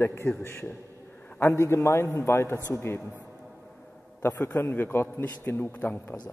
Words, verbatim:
der Kirche an die Gemeinden weiterzugeben. Dafür können wir Gott nicht genug dankbar sein.